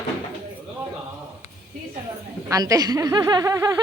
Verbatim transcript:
అంతే.